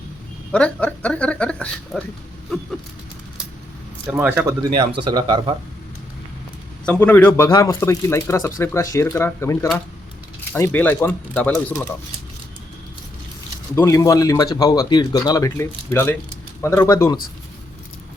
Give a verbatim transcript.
अरे अरे अरे अरे अरे अरे तर मग अशा पद्धतीने आमचा सगळा कारभार. संपूर्ण व्हिडिओ बघा, मस्तपैकी लाईक करा, सबस्क्राईब करा, शेअर करा, कमेंट करा आणि बेल आयकॉन दाबायला विसरू नका. दोन लिंबू आणले, लिंबाचे भाव अति गगनाला भेटले, मिळाले पंधरा रुपयात दोनच.